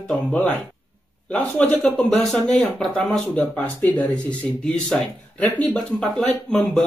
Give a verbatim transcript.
tombol like. Langsung aja ke pembahasannya. Yang pertama sudah pasti dari sisi desain. Redmi Buds empat Lite membawa